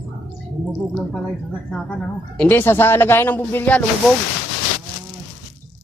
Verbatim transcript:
Lumubog lang pala yung saksakan, ano? Hindi, sa sa lagayan ng bumbilya, lumubog.